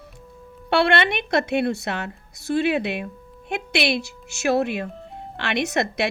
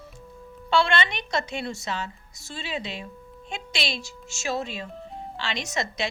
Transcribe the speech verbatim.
पौराणिक कथेनुसार सूर्यदेव हे तेज, शौर्य आणि सत्याचे